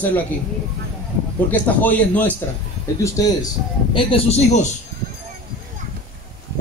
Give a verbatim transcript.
hacerlo aquí, porque esta joya es nuestra, es de ustedes, es de sus hijos.